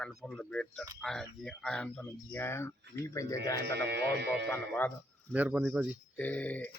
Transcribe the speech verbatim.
ਪਿੰਡ ਬੇਟ ਆਇਆ ਜੀ ਆਇਆ ਤੁਹਾਨੂੰ ਜੀ ਆਇਆ ਵੀਹ ਪੈਂਦੇ ਜਾਏ ਤੁਹਾਡਾ ਬਹੁਤ ਬਹੁਤ ਧੰਨਵਾਦ, ਮਿਹਰਬਾਨੀ ਭਾਜੀ। ਤੇ